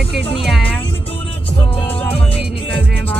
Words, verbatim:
Kid नहीं आया तो हम अभी निकल रहे हैं बाहर।